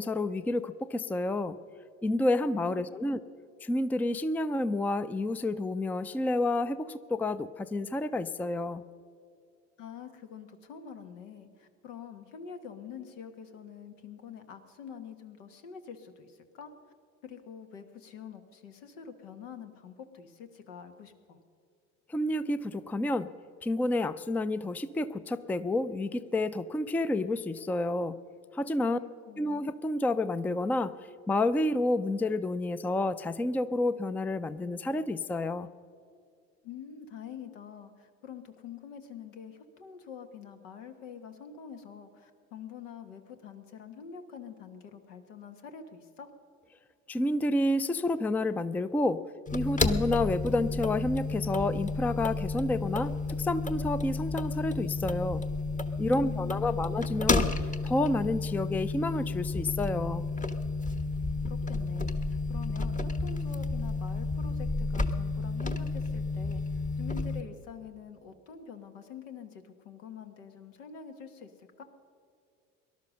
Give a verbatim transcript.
사로 위기를 극복했어요. 인도의 한 마을에서는 주민들이 식량을 모아 이웃을 도우며 신뢰와 회복 속도가 높아진 사례가 있어요. 아, 그건 또 처음 알았네. 그럼 협력이 없는 지역에서는 빈곤의 악순환이 좀 더 심해질 수도 있을까? 그리고 외부 지원 없이 스스로 변화하는 방법도 있을지가 알고 싶어. 협력이 부족하면 빈곤의 악순환이 더 쉽게 고착되고 위기 때 더 큰 피해를 입을 수 있어요. 하지만 소규모 협동조합을 만들거나 마을 회의로 문제를 논의해서 자생적으로 변화를 만드는 사례도 있어요. 음, 다행이다. 그럼 또 궁금해지는 게 협동조합이나 마을회의가 성공해서 정부나 외부 단체랑 협력하는 단계로 발전한 사례도 있어? 주민들이 스스로 변화를 만들고 이후 정부나 외부 단체와 협력해서 인프라가 개선되거나 특산품 사업이 성장한 사례도 있어요. 이런 변화가 많아지면 더 많은 지역에 희망을 줄 수 있어요. 그렇겠네. 그러면 협동조합이나 마을 프로젝트가 정부랑 협력했을 때 주민들의 일상에는 어떤 변화가 생기는지도 궁금한데 좀 설명해 줄 수 있을까?